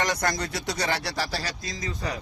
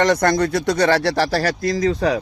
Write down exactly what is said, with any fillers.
मला सांगू इच्छितो की राज्यात आता ह्या तीन दिवसात